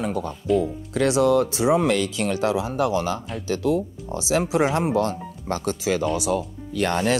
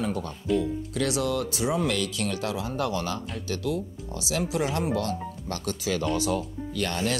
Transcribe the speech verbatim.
하는 것 같고, 그래서 드럼 메이킹을 따로 한다거나 할 때도 어, 샘플을 한번 마크 투에 넣어서 이 안에서